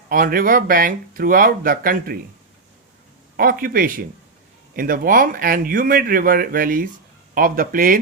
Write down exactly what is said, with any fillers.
on river bank throughout the country. Occupation. In the warm and humid river valleys of the plain,